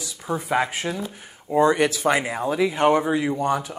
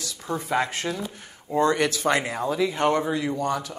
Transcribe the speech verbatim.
perfection or its finality, however you want to